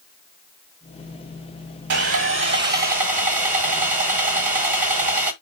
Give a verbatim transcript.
(no speech)